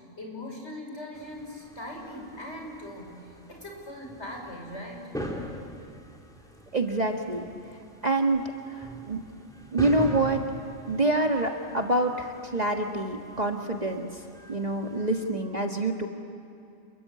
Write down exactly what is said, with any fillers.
Emotional intelligence, timing, and tone. It's a full package, right? Exactly. And you know what? They are about clarity, confidence, you know, listening, as you told.